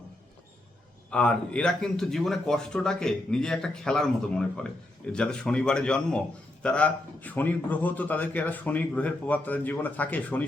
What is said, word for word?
আর এরা কিন্তু জীবনে কষ্টটাকে নিজে একটা খেলার মতো মনে করে। যাদের শনিবারে জন্ম তারা শনি গ্রহ, তো তাদেরকে এরা শনি গ্রহের প্রভাব তাদের জীবনে থাকে। শনি